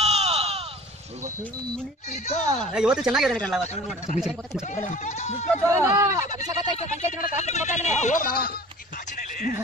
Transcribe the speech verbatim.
ಇವತ್ತು ಚೆನ್ನಾಗಿದೆ